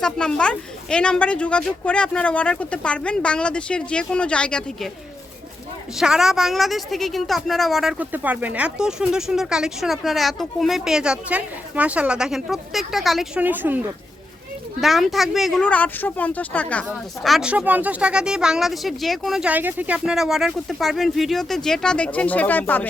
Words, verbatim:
WhatsApp number, এই নাম্বারে যোগাযোগ করে আপনারা অর্ডার করতে পারবেন বাংলাদেশের যে কোনো জায়গা থেকে, সারা বাংলাদেশ থেকে কিন্তু আপনারা অর্ডার করতে পারবেন। এত সুন্দর সুন্দর কালেকশন আপনারা এত কমে পেয়ে যাচ্ছেন মাশাআল্লাহ। দেখেন প্রত্যেকটা কালেকশনই সুন্দর। দাম থাকবে এগুলোর আটশো পঞ্চাশ টাকা। আটশো পঞ্চাশ টাকা দিয়ে বাংলাদেশের যে কোনো জায়গা থেকে আপনারা অর্ডার করতে পারবেন। ভিডিওতে যেটা দেখছেন সেটাই পাবেন।